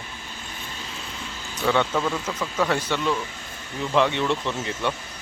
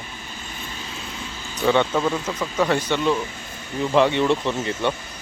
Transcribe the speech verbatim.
तर आतापर्यंत फक्त हैसरलो विभाग एवढं करून घेतलं.